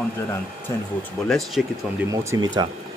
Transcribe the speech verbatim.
one hundred ten volts, but let's check it from the multimeter.